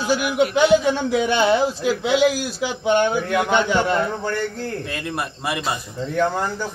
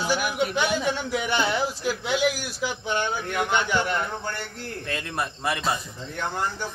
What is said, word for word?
शरीर को पहले जन्म दे रहा है, उसके पहले ही उसका परावर्तन लिखा जा रहा है। मेरी बात सुन।